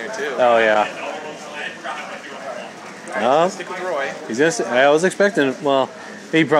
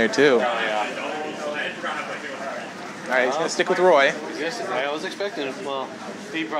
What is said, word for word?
Too. Oh yeah. All right, uh, so stick with Roy. He's gonna. I was expecting. Well, he probably.